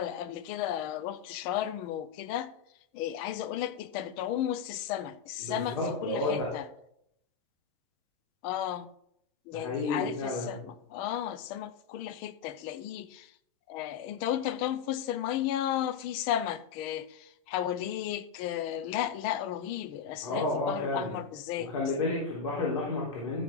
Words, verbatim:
قبل كده رحت شرم وكده. إيه، عايزه اقول لك انت بتعوم وسط السمك، السمك في بالظبط كل هو ده. حته. اه، يعني حقيقي عارف فعلا. السمك، اه السمك في كل حته تلاقيه. آه انت وانت بتعوم في وسط الميه في سمك آه حواليك. آه لا لا، رهيب الاسماك في اه اه البحر فعلا. الاحمر بالذات. وخلي بالك في البحر الاحمر كمان